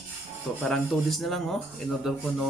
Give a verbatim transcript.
To, parang two days na lang, oh. In order ko no